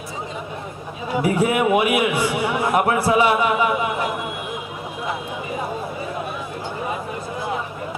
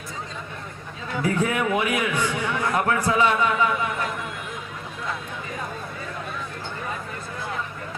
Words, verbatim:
Dighe warriors आपण चला